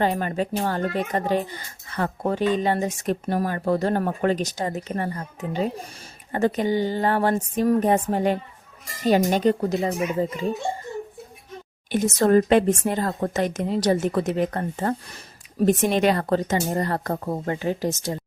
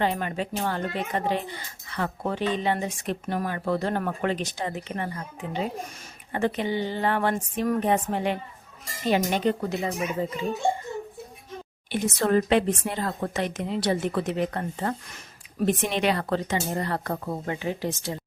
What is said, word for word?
Try ಮಾಡ್ಬೇಕು. ನೀವು ಆಲೂ ಬೇಕಾದರೆ ಹಾಕೋರಿ, ಇಲ್ಲಾಂದರೆ ಸ್ಕಿಪ್ನೂ ಮಾಡ್ಬೋದು. ನಮ್ಮ ಮಕ್ಕಳಿಗೆ ಇಷ್ಟ, ಅದಕ್ಕೆ ನಾನು ಹಾಕ್ತೀನಿ ರೀ. ಅದಕ್ಕೆಲ್ಲ ಒಂದು ಸಿಮ್ ಗ್ಯಾಸ್ ಮೇಲೆ ಎಣ್ಣೆಗೆ ಕುದಿಲಾಗ ಬಿಡ್ಬೇಕು ರೀ. ಇಲ್ಲಿ ಸ್ವಲ್ಪ ಬಿಸಿನೀರು ಹಾಕೋತಾ ಇದ್ದೀನಿ, ಜಲ್ದಿ ಕುದಿಬೇಕಂತ. ಬಿಸಿ ನೀರೇ ಹಾಕೋರಿ, ತಣ್ಣೀರೇ ಹಾಕಕ್ಕೆ ಹೋಗ್ಬೇಡ್ರಿ, ಟೇಸ್ಟ್ ಎಲ್ಲ